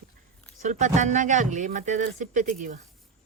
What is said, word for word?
ಸ್ವಲ್ಪ ತಣ್ಣಗೆ ಆಗ್ಲಿ, ಮತ್ತೆ ಅದರ ಸಿಪ್ಪೆ ತೆಗೆಯುವ.